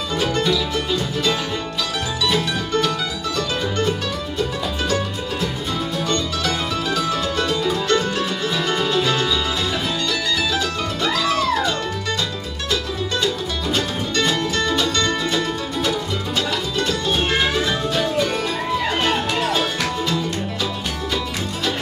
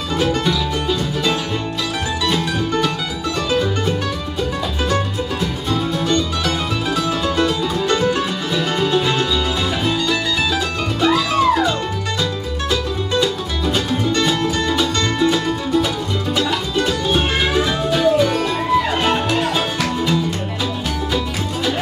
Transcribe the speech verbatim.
(no speech)